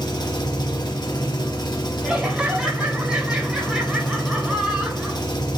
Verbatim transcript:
(no speech)